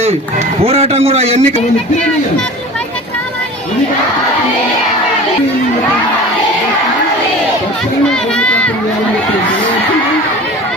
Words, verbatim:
పోరాటం కూడా ఎన్నిక